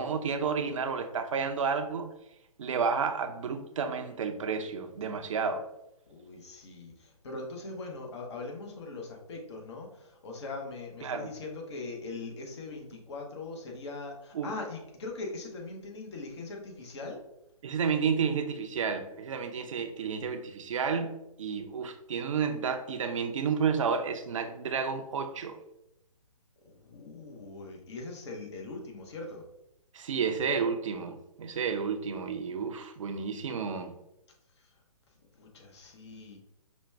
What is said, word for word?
Como tiene todo original o le está fallando algo, le baja abruptamente el precio, demasiado. Uy, sí. Pero entonces, bueno, ha- hablemos sobre los aspectos, ¿no? O sea, me, me estás Claro. diciendo que el S veinticuatro sería... Uf. Ah, y creo que ese también tiene inteligencia artificial. Ese también tiene inteligencia artificial. Ese también tiene ese- inteligencia artificial y, uf, tiene un, da- y también tiene un procesador Snapdragon ocho. Uy, y ese es el, el último, ¿cierto? Sí, ese es el último. Ese es el último y, uf, buenísimo. Pucha, sí.